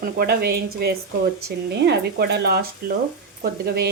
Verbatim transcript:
కూడా వేయించి వేసుకోవచ్చండి. అవి కూడా లాస్ట్లో కొద్దిగా వే